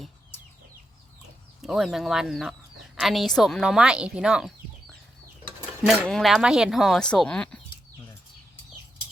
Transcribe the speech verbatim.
โอ้ยแมงวันเนาะอันนี้สมหน่อไม้พี่น้องหนึ่งแล้วมาเห็นห่อสม